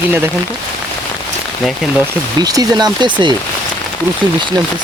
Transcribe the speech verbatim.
কিনা দেখেন তো, দেখেন দর্শক বৃষ্টি যে নামতেছে, প্রচুর বৃষ্টি নামতেছে।